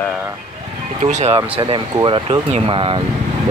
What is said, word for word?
Cái chú xe ôm sẽ đem cua ra trước, nhưng mà